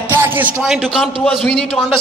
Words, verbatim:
attack is trying to come to us, we need to understand